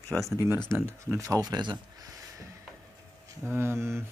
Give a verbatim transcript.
Ich weiß nicht, wie man das nennt. So einen V-Fräser. Ähm,